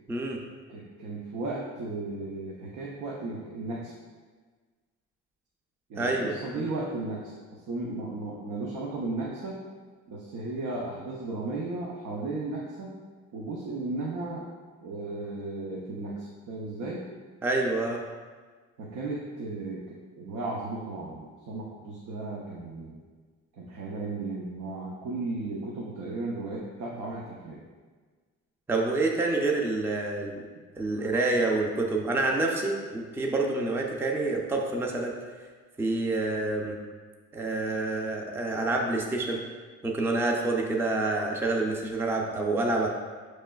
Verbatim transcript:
إمم. ك كان في وقت حكاية وقت الك النكسة. يعني أيوه. القصة دي وقت النكسة، بس هو ما ما ما لوش علاقة بالنكسة، بس هي أحداث درامية حوالين النكسة، وجزء منها آآ في النكسة، فاهم إزاي؟ أيوه آه. فكانت ك رواية عظيمة طبعًا، أسامة قدوس ده كان كان خيال علمي يعني، هو كل كتبه تقريبًا الروايات بتاعته اتعملت أفلام. طب وإيه تاني غير ال ال القراية والكتب؟ أنا عن نفسي في برضه من هواياتي تاني الطبخ مثلًا، في آمم آآ ألعاب بلاي ستيشن، ممكن وأنا قاعد فاضي كده أشغّل البلاي ستيشن ألعب أو ألعب